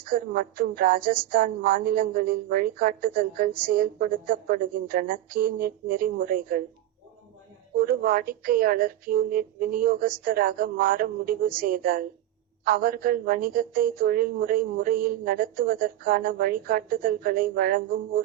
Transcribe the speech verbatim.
சத்தீஸ்கர் மற்றும் ராஜஸ்தான் மாநிலங்களில் வழிகாட்டுதல்கள் செயல்படுத்தப்படுகின்றன. கியூநெட் நெறிமுறைகள். ஒரு வாடிக்கையாளர் கியூநெட் விநியோகஸ்தராக மாற முடிவு செய்தால், அவர்கள் வணிகத்தை தொழில்முறை முறையில் நடத்துவதற்கான வழிகாட்டுதல்களை வழங்கும் ஒரு